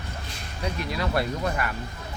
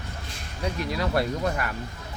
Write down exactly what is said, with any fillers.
นั่นกินอยู่น้ำข่อยก็บ่ถาม